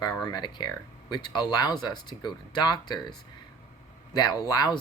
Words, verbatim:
by our Medicare, which allows us to go to doctors, that allows